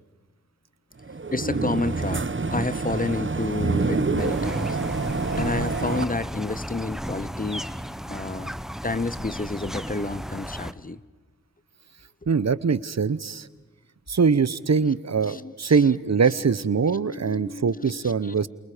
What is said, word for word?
It's a common trap I have fallen into it many times, and I have found that investing in quality, uh, timeless pieces is a better long-term strategy. Hmm, that makes sense. So you're staying, uh, saying less is more and focus on